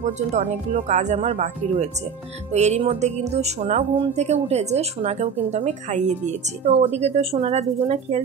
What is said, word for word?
পর্যন্ত অনেকগুলো কাজ আমার বাকি রয়েছে। তো এরই মধ্যে কিন্তু সোনাও ঘুম থেকে উঠেছে, সোনাকেও কিন্তু আমি খাইয়ে দিয়েছি। তো ওদিকে তো সোনারা দুজনে খেল